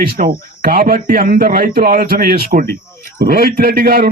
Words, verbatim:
చేసినావు కాబట్టి అందరు రైతులు ఆలోచన చేసుకోండి. రోహిత్ రెడ్డి గారు